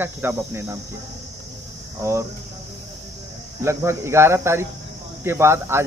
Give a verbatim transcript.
खिताब अपने नाम किया और लगभग ग्यारह तारीख के बाद आज